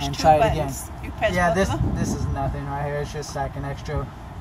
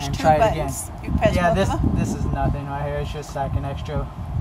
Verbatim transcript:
And try it again. You press yeah, this, this is nothing right here. It's just like an extra